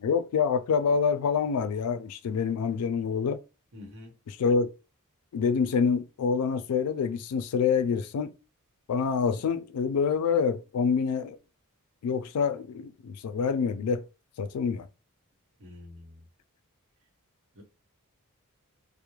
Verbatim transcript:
Yok ya, akrabalar falan var ya, işte benim amcanın oğlu. Hı hı. İşte öyle dedim, senin oğlana söyle de gitsin sıraya girsin bana alsın. Dedi, böyle böyle on bine yoksa vermiyor, bilet satılmıyor. Hmm.